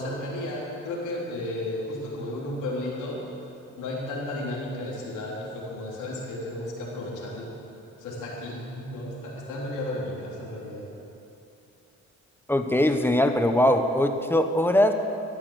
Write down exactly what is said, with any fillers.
cercanía, creo que eh, justo como vivo en un pueblito, no hay tanta dinámica en la ciudad y fue como de, ¿sabes qué? Tenemos que aprovecharlo. O sea, está aquí, ¿no? Está, está a media hora de mi casa en realidad. Ok, es genial, pero wow, ocho horas